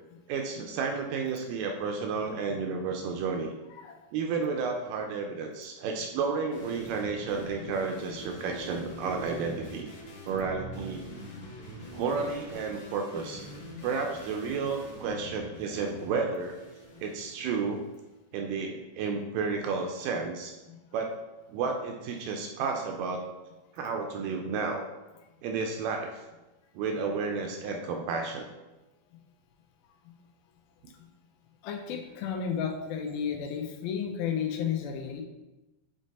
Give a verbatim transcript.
It's simultaneously a personal and universal journey. Even without hard evidence, exploring reincarnation encourages reflection on identity, morality, morally, and purpose. Perhaps the real question isn't whether it's true in the empirical sense, but what it teaches us about how to live now in this life with awareness and compassion. I keep coming back to the idea that if reincarnation is real,